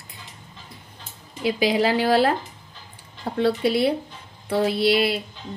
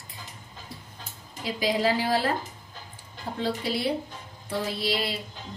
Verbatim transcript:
ये पहला नेवाला आप लोग के लिए। तो ये